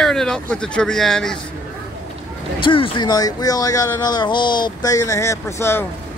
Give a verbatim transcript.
Tearing it up with the Tribbianis. Tuesday night. We only got another whole day and a half or so